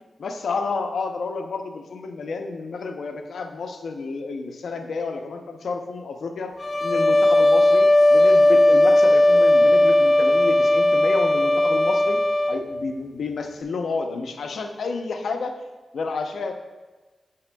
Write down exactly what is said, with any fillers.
بس انا اقدر اقول لك برضه بالفم المليان ان المغرب وهي بتلعب مصر ال- السنه الجايه ولا كمان كام شهر في امم افريقيا، ان المنتخب المصري بنسبه المكسب هيكون من بنسبه من ثمانين ل تسعين في المية، وان المنتخب المصري هي- بي- بيمثل لهم عقده، مش عشان اي حاجه غير عشان